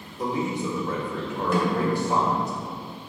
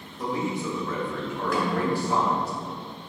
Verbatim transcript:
The leaves of the breadfruit are on great signs.